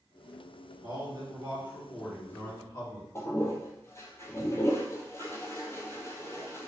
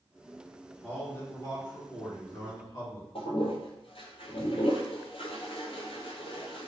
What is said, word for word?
All Librivox recordings are in the public.